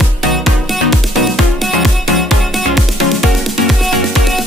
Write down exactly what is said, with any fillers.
(no speech)